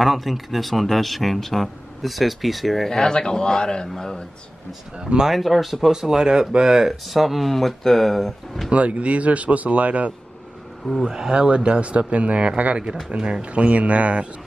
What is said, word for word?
I don't think this one does change, huh? This says P C right here. It has like a lot of modes and stuff. Mines are supposed to light up, but something with the... Like, these are supposed to light up. Ooh, hella dust up in there. I gotta get up in there and clean that.